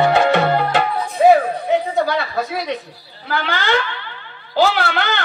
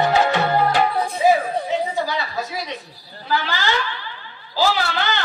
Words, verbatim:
ए, ए, तो मला फसवी देशील मामा. ओ मामा.